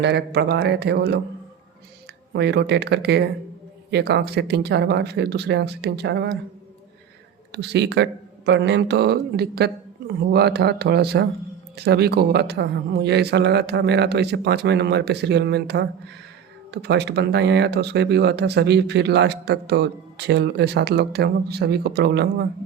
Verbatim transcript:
Direct पढ़वा रहे थे वो लोग, वही रोटेट करके एक आँख से तीन चार बार, फिर दूसरे आँख से तीन चार बार। तो सी कट पढ़ने में तो दिक्कत हुआ था थोड़ा सा, सभी को हुआ था। मुझे ऐसा लगा था, मेरा तो ऐसे पाँचवें नंबर पे सीरियल में था, तो फर्स्ट बंदा ही आया तो उसको भी हुआ था। सभी फिर लास्ट तक तो छः सात लोग थे हम लोग, सभी को प्रॉब्लम हुआ।